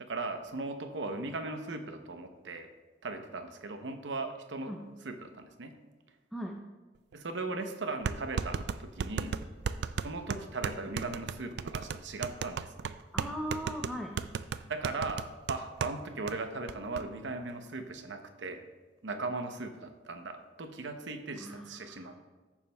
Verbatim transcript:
だからその男はウミガメのスープだと思って食べてたんですけど、本当は人のスープだったんですね。はい、それをレストランで食べた時に、その時食べたウミガメのスープの味が違ったんです。あー、はい、だからあ、あの時俺が食べたのはウミガメのスープじゃなくて仲間のスープだったんだと気がついて自殺してしまう。